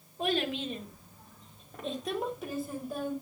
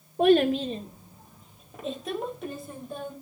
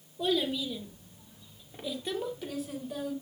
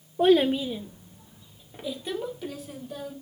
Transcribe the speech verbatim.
Hola, miren, estamos presentando